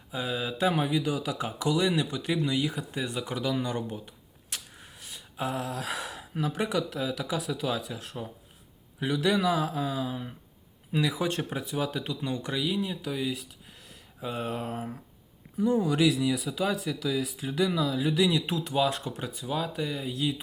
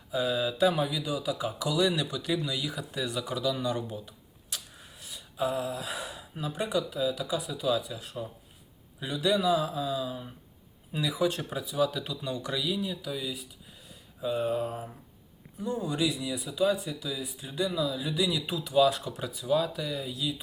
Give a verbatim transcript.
Тема відео така: коли не потрібно їхати за кордон на роботу. Наприклад, така ситуація, що людина не хоче працювати тут на Україні, тобто, ну, різні є ситуації, тобто людина, людині тут важко працювати, їй